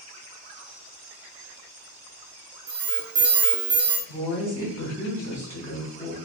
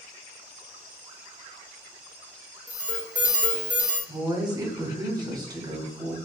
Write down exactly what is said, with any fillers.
Boys, it behooves us to go forth.